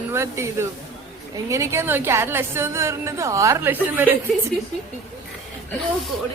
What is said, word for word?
Convert ചെയ്തു. എങ്ങനെയൊക്കെയാ നോക്കി ആറ് ലക്ഷം എന്ന് പറഞ്ഞത് ആറ് ലക്ഷം വരെ